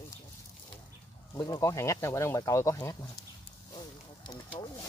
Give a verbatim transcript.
Biết nó có hàng ngách đâu, ở đâu mà coi có hàng ngách mà.